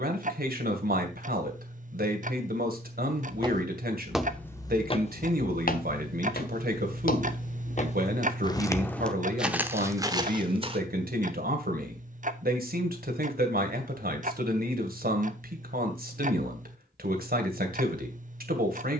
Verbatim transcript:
gratification of my palate, they paid the most unwearied attention. They continually invited me to partake of food, and when, after eating heartily I declined the viands they continued to offer me, they seemed to think that my appetite stood in need of some piquant stimulant to excite its activity. Vegetable fragrance